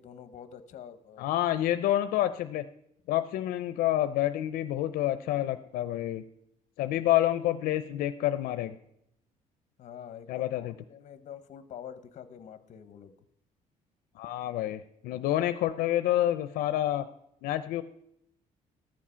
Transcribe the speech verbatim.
दोनों बहुत अच्छा। हाँ ये दोनों तो अच्छे प्ले। रॉब सिमरन का बैटिंग भी बहुत अच्छा लगता है भाई, सभी बॉलों को प्लेस देख कर मारेगा। हाँ क्या एकदम बताते पावर तू? प्ले में एकदम फुल पावर दिखा के मारते हैं वो लोग। हाँ भाई, मतलब दो नहीं खोटे हुए तो सारा मैच भी